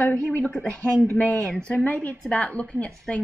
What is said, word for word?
So here we look at the Hanged Man. So maybe it's about looking at things